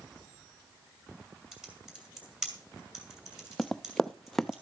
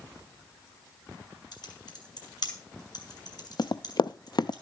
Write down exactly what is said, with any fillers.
(no speech)